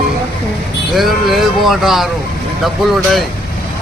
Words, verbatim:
లేదు లేదు అంటారు, డబ్బులు ఉన్నాయి.